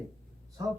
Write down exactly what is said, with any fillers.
사업